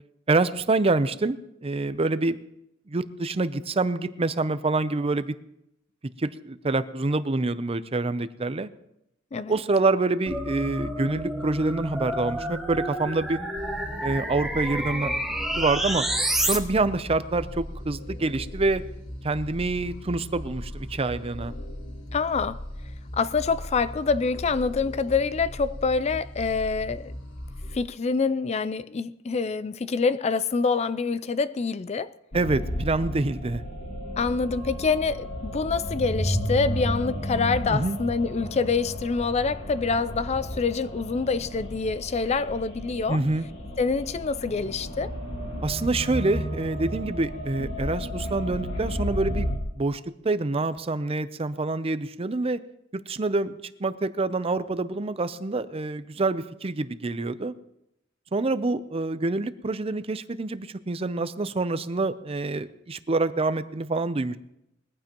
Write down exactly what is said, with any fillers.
Erasmus'tan gelmiştim. Eee, böyle bir yurt dışına gitsem mi gitmesem mi falan gibi böyle bir fikir telakkuzunda bulunuyordum böyle çevremdekilerle. O Evet. sıralar böyle bir, eee, gönüllülük projelerinden haberdar olmuştum. Hep böyle kafamda bir, eee, Avrupa'ya geri dönme fikri vardı ama sonra bir anda şartlar çok hızlı gelişti ve kendimi Tunus'ta bulmuştum iki aylığına. A! Aslında çok farklı da bir ülke. Anladığım kadarıyla çok böyle, eee, fikrinin yani, ih emm, fikirlerin arasında olan bir ülke de değildi. Evet, planlı değildi. Anladım. Peki, hani, bu nasıl gelişti? Bir anlık karar da Hı hı. aslında, hani, ülke değiştirme olarak da biraz daha sürecin uzun da işlediği şeyler olabiliyor. Hı hı. Senin için nasıl gelişti? Aslında şöyle, eee, dediğim gibi, eee, Erasmus'tan döndükten sonra böyle bir boşluktaydım. Ne yapsam, ne etsem falan diye düşünüyordum ve yurt dışına dön çıkmak, tekrardan Avrupa'da bulunmak aslında, eee, güzel bir fikir gibi geliyordu. Sonra bu, ııı, gönüllülük projelerini keşfedince birçok insanın aslında sonrasında, eee, iş bularak devam ettiğini falan duymuştum.